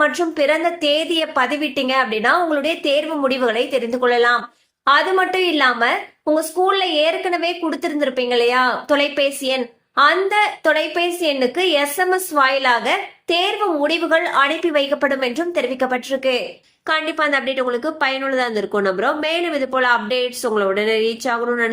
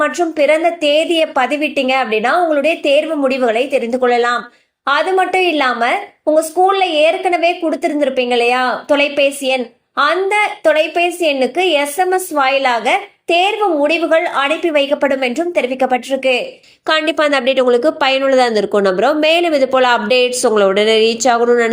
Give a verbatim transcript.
மற்றும் பிறந்த தேதியை பதிவிட்டீங்க அப்படின்னா உங்களுடைய தேர்வு முடிவுகளை தெரிந்து கொள்ளலாம். அது மட்டும் இல்லாம உங்க ஸ்கூல்ல ஏற்கனவே கொடுத்திருந்திருப்பீங்க இல்லையா தொலைபேசி எண், அந்த தொலைபேசி எண்ணுக்கு எஸ்எம்எஸ் வாயிலாக தேர்வு முடிவுகள் அனுப்பி வைக்கப்படும் என்றும் தெரிவிக்கப்பட்டிருக்கு. கண்டிப்பா அந்த அப்டேட் உங்களுக்கு பயனுள்ளதா இருந்திருக்கும் நம்புறோம். மேலும் இது போல அப்டேட்ஸ் உங்களோட ரீச் ஆகணும்னு